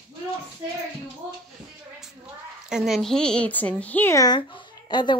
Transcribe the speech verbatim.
We don't stare, you look to see the rest of the lab. And then he eats in here. Otherwise